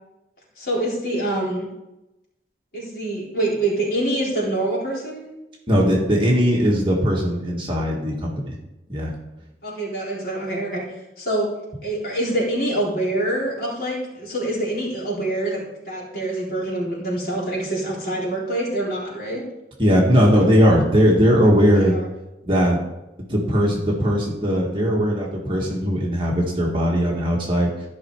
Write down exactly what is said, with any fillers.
So is the um is the wait wait the any is the normal person? No, the the any is the person inside the company. Yeah. Okay, no, it's not okay. Okay, so i- are- is the any aware of like so is the any aware that that there's a version of themselves that exists outside the workplace? They're not, right? Yeah, no, no, they are. They're they're They aware are. that the person the person the they're aware that the person who inhabits their body on the outside